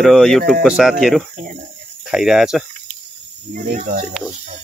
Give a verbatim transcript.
मेरो युट्युबको साथीहरु खाइरहेछ।